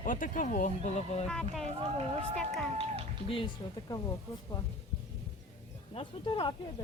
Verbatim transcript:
Отакого було велике. А, та забула, ось така. Більше, отакого, клас-клас. У нас фотографія.